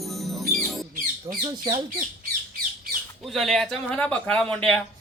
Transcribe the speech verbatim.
તો તો ચાલ કે હું ચાલે ચમ હાના બખાડા મોંડ્યા